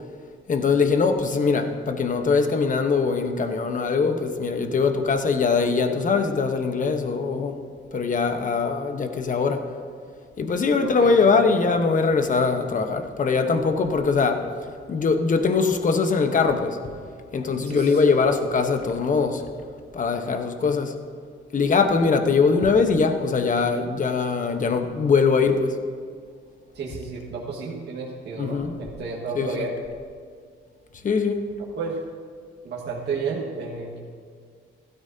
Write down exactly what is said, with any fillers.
Entonces le dije, no, pues mira, para que no te vayas caminando o en camión o algo, pues mira, yo te llevo a tu casa y ya de ahí ya tú sabes si te vas al inglés o... pero ya, uh, ya que sea ahora. Y pues sí, ahorita lo voy a llevar y ya me voy a regresar a, a trabajar. Pero ya tampoco porque, o sea, yo, yo tengo sus cosas en el carro, pues. Entonces yo le iba a llevar a su casa de todos modos para dejar sus cosas. Y le dije, ah, pues mira, te llevo de una vez y ya. O sea, ya, ya, ya no vuelvo a ir, pues. Sí, sí, sí. No, pues sí, tiene sentido, ¿no? Uh-huh. Este, no, sí, sí. Sí, sí. No, pues, bastante bien. Eh,